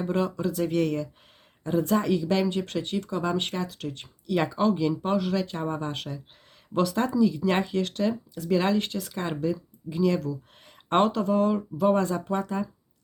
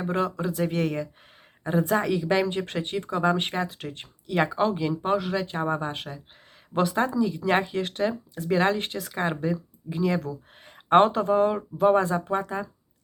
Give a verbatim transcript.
srebro rdzewieje, rdza ich będzie przeciwko wam świadczyć i jak ogień pożre ciała wasze. W ostatnich dniach jeszcze zbieraliście skarby gniewu, a oto wo woła zapłata